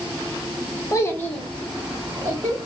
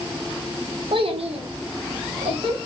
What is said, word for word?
Hola amigos, estamos